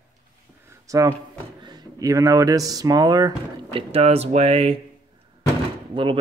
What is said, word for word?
So, even though it is smaller, it does weigh a little bit